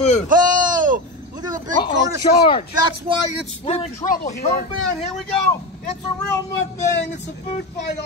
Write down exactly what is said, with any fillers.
Oh, look at the big tortoise. Charge. That's why it's... We're in trouble here. Oh, man, here we go. It's a real mukbang. It's a food fight.